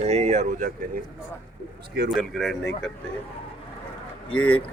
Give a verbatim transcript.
कहें या रोज़ा कहें, उसके रूल ग्रैंड नहीं करते हैं। ये एक